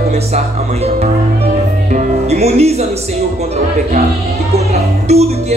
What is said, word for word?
começar amanhã. Imuniza-nos, Senhor, contra o pecado e contra tudo que é